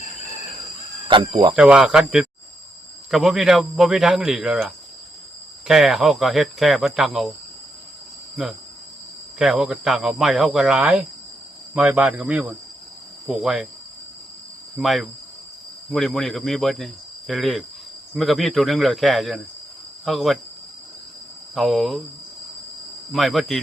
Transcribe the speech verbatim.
กันปวกแต่ว่าคันติดก็บ่มีแล้วบ่มีทางหลีกแล้วล่ะแค่เฮาก็เฮ็ดแค่บ่ตั้งเอาเนาะแค่เฮาก็ตั้งเอาไม้เฮาก็หลายไม้บ้านก็มีพุ่นปลูกไว้ไม้มื้อนี้มื้อนี้ก็มีเบิดนี่เป็นเลขมันก็มีตัวนึงแล้วแค่จังเฮาก็ว่าเอาไม้มาตี